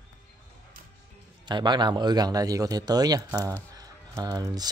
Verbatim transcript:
Đấy, bác nào mà ở gần đây thì có thể tới nha. À, à,